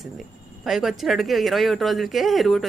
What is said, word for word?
పైకి వచ్చేటికి ఇరవై ఒకటి రోజులకే రూట్